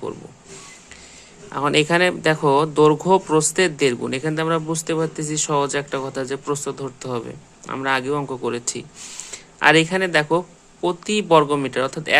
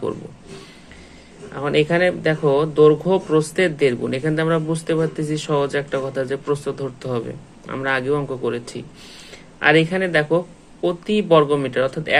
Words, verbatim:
করব। এখন এখানে দেখো দৈর্ঘ্য প্রস্থের দেড় গুণ, এখানে আমরা বুঝতে পারতেছি সহজ একটা কথা যে প্রস্থ ধরতে হবে, আমরা আগেও অঙ্ক করেছি। আর এখানে দেখো প্রতি বর্গমিটার অর্থাৎ